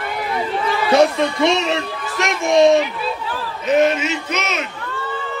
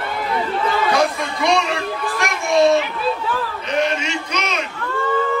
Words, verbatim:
Comes the corner, step on, and he good.